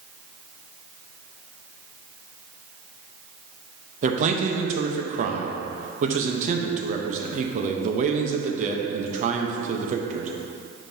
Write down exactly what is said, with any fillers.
Their plaintive and terrific cry, which was intended to represent equally the wailings of the dead and the triumph of the victors,